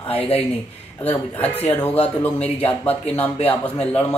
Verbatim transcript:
आएगा ही नहीं। अगर हद से हद होगा तो लोग मेरी जात पात के नाम पे आपस में लड़